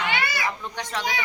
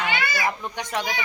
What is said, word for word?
तो आप लोग का स्वागत है।